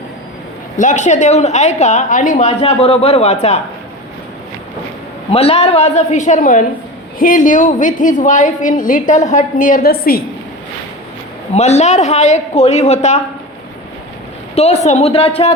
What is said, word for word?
लक्ष देऊन ऐका आणि माझ्याबरोबर वाचा. Mallar was a fisherman. He lived with his wife in little hut near the sea. Malhar हा एक कोळी होता. तो समुद्राच्या